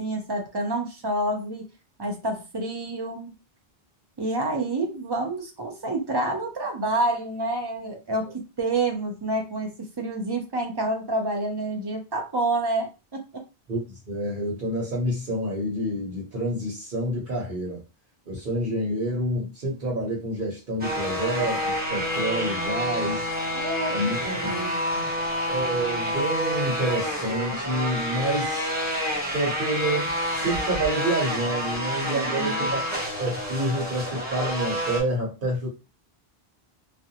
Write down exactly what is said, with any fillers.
essa época não chove, mas está frio. E aí vamos concentrar no trabalho, né? É o que temos, né? Com esse friozinho, ficar em casa trabalhando ganhando dinheiro, tá bom, né? Putz, é, eu estou nessa missão aí de, de transição de carreira. Eu sou engenheiro, sempre trabalhei com gestão de projetos, petróleo, gás. É muito é, bem interessante, mas é, sempre trabalhei viajando, né? E agora eu estou firme para ficar na minha terra, perto